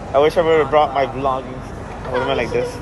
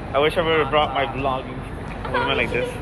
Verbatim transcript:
I wish I would have brought my vlogging. What am I like this?